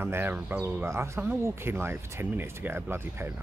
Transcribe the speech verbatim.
I'm there and blah blah blah. I was on the walk in like for ten minutes to get a bloody pen.